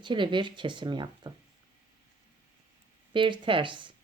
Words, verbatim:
İkili bir kesim yaptım. Bir ters,